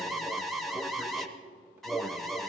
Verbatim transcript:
Warning.